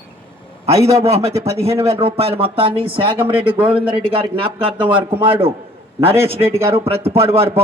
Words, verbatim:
ఐదో బహుమతి పదిహేను వేల రూపాయల మొత్తాన్ని సేగంరెడ్డి గోవిందరెడ్డి గారి జ్ఞాపకార్థం వారి కుమారుడు నరేష్ రెడ్డి గారు ప్రతిపాడు వారి